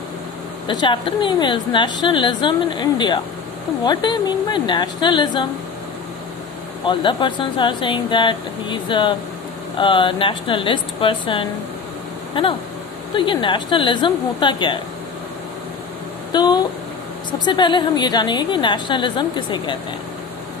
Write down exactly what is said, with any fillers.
The chapter name is Nationalism in India. So what do you mean by nationalism? All the persons are saying that he is a, a nationalist person, है ना? तो ये nationalism होता क्या है? तो सबसे पहले हम ये जानेंगे कि nationalism किसे कहते हैं.